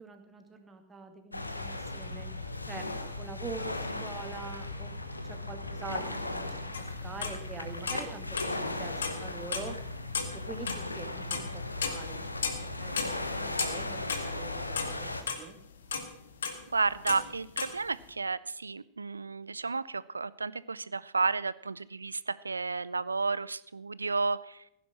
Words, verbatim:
durante una giornata devi mettere insieme, cioè o lavoro, scuola o c'è qualcos'altro che non riesci a incastrare, che hai magari tante cose diverse tra loro e quindi ti senti un po' male, Guarda, il problema è che sì, mhmm, diciamo che ho co ho tante cose da fare dal punto di vista che lavoro, studio,